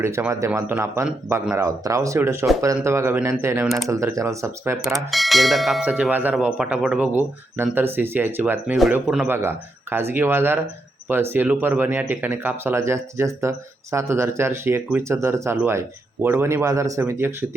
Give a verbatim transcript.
व्हिडिओच्या माध्यमातून आपण बघणार आहोत। तर अवश्य व्हिडिओ शेवटपर्यंत बघा। विनंती आहे, नवीन असेल तर चॅनल सबस्क्राईब करा। एकदा कापसाचे बाजारभाव पटापट बघू, नंतर सी सी आयची बातमी। व्हिडिओ पूर्ण बघा। खाजगी बाजार प सेलू परभणी या ठिकाणी कापसाला जास्तीत जास्त सात हजार चारशे एकवीसचा दर चालू आहे। वडवणी बाजार समिती एकशे